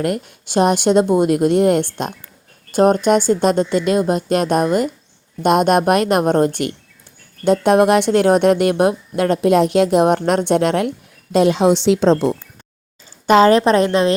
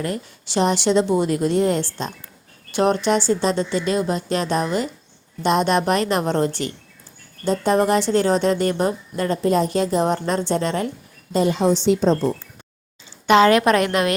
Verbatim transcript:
ശാശ്വത ഭൂനികുതി വ്യവസ്ഥ. ചോർച്ചാ സിദ്ധാന്തത്തിൻ്റെ ഉപജ്ഞാതാവ് ദാദാഭായ് നവറോജി. ദത്തവകാശ നിരോധന നിയമം നടപ്പിലാക്കിയ ഗവർണർ ജനറൽ ഡൽഹൗസി പ്രഭു. താഴെ പറയുന്നവയിൽ